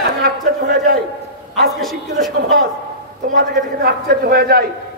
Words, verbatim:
আমি আশ্চর্য হয়ে যাই। আজকে শিক্ষিত সমাজ তোমাদেরকে দেখে আমি আশ্চর্য হয়ে যাই।